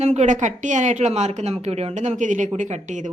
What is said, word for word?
നമുക്കിവിടെ കട്ട് ചെയ്യാനായിട്ടുള്ള മാർക്ക് നമുക്കിവിടെ ഉണ്ട്. നമുക്ക് ഇതിലേക്ക് കൂടി കട്ട് ചെയ്ത്